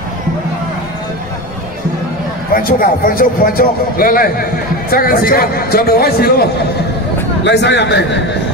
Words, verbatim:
分速啊！分速，分速！嚟嚟，揸緊時間，全部開始咯！嚟晒入嚟。